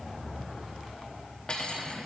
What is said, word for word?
(no speech)